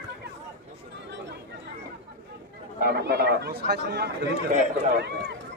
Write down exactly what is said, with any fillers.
Anak-anak,